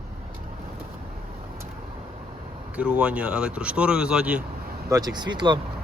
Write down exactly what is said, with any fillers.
Керування електрошторою ззаді, датчик світла.